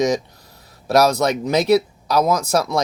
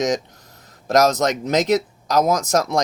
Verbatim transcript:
it. But I was like, make it, I want something like